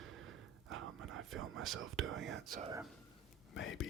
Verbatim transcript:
um, and I filmed myself doing it, so maybe